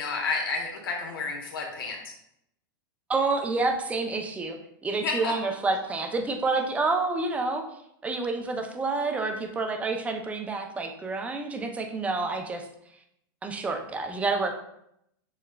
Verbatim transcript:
No, I I look like I'm wearing flood pants. Oh, yep, same issue. Either too long or flood plans, and people are like, "Oh, you know, are you waiting for the flood?" Or people are like, "Are you trying to bring back, like, grunge?" And it's like, "No, I just I'm short, guys, you gotta work"